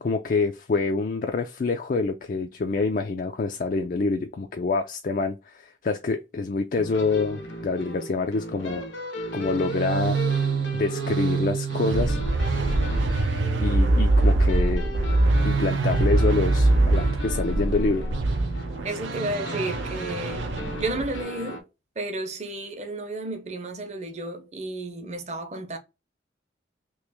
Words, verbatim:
como que fue un reflejo de lo que yo me había imaginado cuando estaba leyendo el libro. Y yo como que, wow, este man, o sea, es que es muy teso Gabriel García Márquez como, como logra describir las cosas y, y como que implantarle eso a, los, a la gente que está leyendo el libro. Eso te iba a decir, que yo no me lo he leído, pero sí el novio de mi prima se lo leyó y me estaba contando